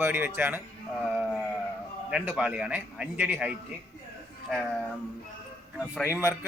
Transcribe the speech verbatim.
അടി വെച്ചാണ് രണ്ട് പാളിയാണ്, അഞ്ചടി ഹൈറ്റ്. Frame work